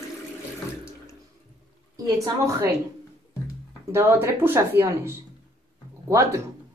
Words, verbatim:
Y echamos gel. Dos o tres pulsaciones. O cuatro.